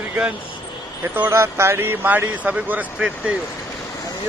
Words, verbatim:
वीरगंज हेतौडा ताड़ी माड़ी सबै गएर स्ट्रेट त्यही हो।